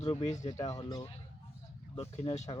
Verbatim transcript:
সমুদ্র বীচ, যেটা হলো দক্ষিণের সাগর।